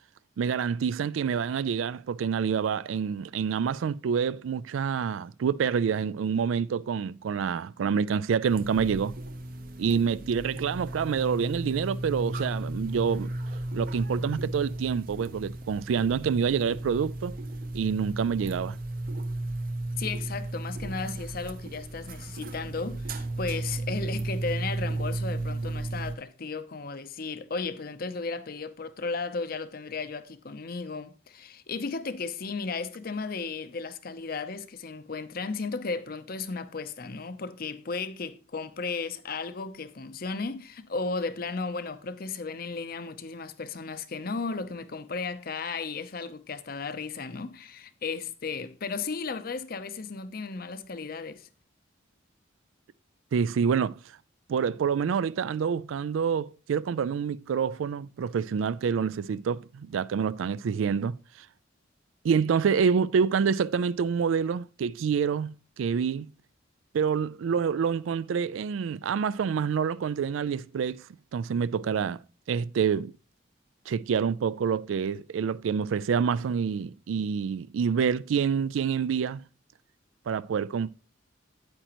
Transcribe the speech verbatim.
me garantizan que me van a llegar, porque en Alibaba, en, en Amazon tuve mucha, tuve pérdidas en, en un momento con, con, la, con la mercancía que nunca me llegó. Y me tiré reclamos, claro, me devolvían el dinero, pero, o sea, yo, lo que importa más que todo el tiempo, pues, porque confiando en que me iba a llegar el producto y nunca me llegaba. Sí, exacto, más que nada si es algo que ya estás necesitando, pues el que te den el reembolso de pronto no es tan atractivo como decir, oye, pues entonces lo hubiera pedido por otro lado, ya lo tendría yo aquí conmigo. Y fíjate que sí, mira, este tema de, de las calidades que se encuentran, siento que de pronto es una apuesta, ¿no? Porque puede que compres algo que funcione o de plano, bueno, creo que se ven en línea muchísimas personas que no, lo que me compré acá y es algo que hasta da risa, ¿no? Este, pero sí, la verdad es que a veces no tienen malas calidades. Sí, sí, bueno, por, por lo menos ahorita ando buscando, quiero comprarme un micrófono profesional que lo necesito, ya que me lo están exigiendo. Y entonces eh, bu- estoy buscando exactamente un modelo que quiero, que vi, pero lo, lo encontré en Amazon, más no lo encontré en AliExpress, entonces me tocará este, chequear un poco lo que es, es lo que me ofrece Amazon y, y, y ver quién, quién envía para poder comprar